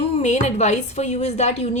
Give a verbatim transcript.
main advice for you is that you need